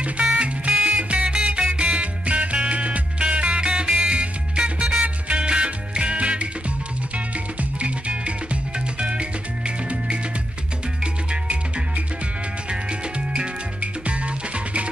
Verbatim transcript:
(no speech)